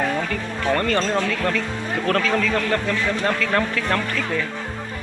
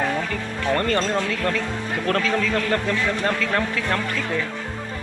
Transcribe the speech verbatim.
น้ำพริกของไม่มีน้ำพริกน้ำพริกน้ำพริกน้ำพริกน้ำพริกน้ำพริกน้ำพริกน้ำพริกน้ำพริกเลย